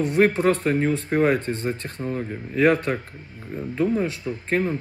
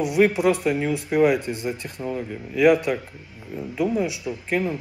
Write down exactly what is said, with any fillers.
Вы просто не успеваете за технологиями. Я так думаю, что Canon